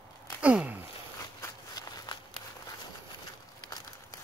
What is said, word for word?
(no speech)